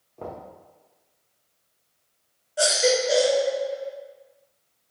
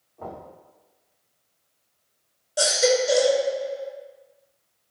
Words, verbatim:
(no speech)